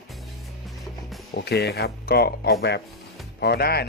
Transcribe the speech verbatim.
โอเคครับก็ออกแบบพอได้